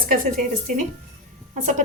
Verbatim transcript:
ಕಸಿ ಸೇರಿಸ್ತೀನಿ. ಸ್ವಲ್ಪ